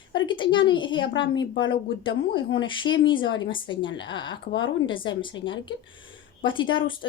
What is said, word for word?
እርግጠኛ ነኝ ይሄ አብርሃም የሚባለው ጉድ ደግሞ የሆነ ሼም ይዘዋል ይመስለኛል። አክባሩ እንደዛ ይመስለኛል። ግን በትዳር ውስጥ